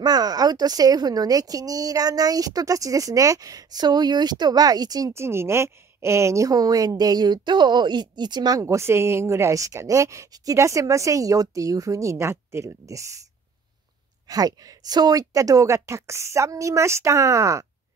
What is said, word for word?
まあ、アウトセーフのね、気に入らない人たちですね。そういう人はいちにちにね、えー、日本円で言うといちまんごせんえんぐらいしかね、引き出せませんよっていう風になってるんです。はい。そういった動画たくさん見ました。